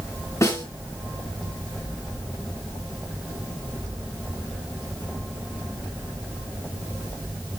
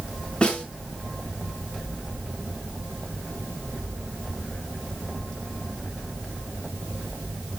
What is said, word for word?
(no speech)